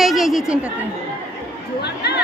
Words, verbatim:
এই যে এই যে চেনটাতে